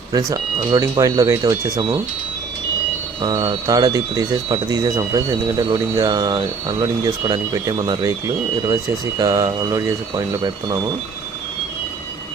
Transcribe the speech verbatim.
Friends unloading పాయింట్లోకి అయితే వచ్చేసాము. తాడ దిప్పు తీసేసి పట్ట తీసేసాం ఫ్రెండ్స్, ఎందుకంటే లోడింగ్ అన్లోడింగ్ చేసుకోవడానికి పెట్టేమన్నారు వెహికల్. రివర్స్ చేసి ఇక అన్లోడ్ చేసే పాయింట్లో పెడుతున్నాము.